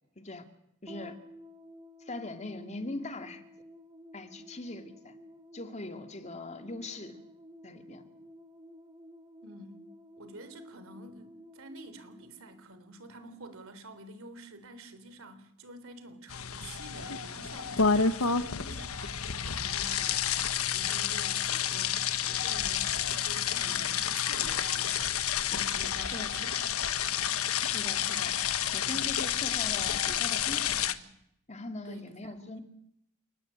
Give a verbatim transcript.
是这样，就是赛点那个年龄大的孩子，哎，去踢这个比赛，就会有这个优势在里边。嗯，我觉得这可能在那一场比赛，可能说他们获得了稍微的优势，但实际上就是在这种长期的 waterfall。首先就是破坏了比赛的精彩，然后呢也没有尊